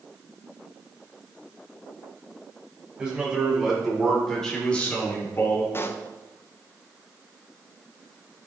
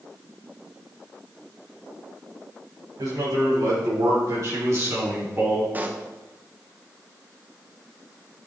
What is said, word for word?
His mother let the work that she was sewing fall.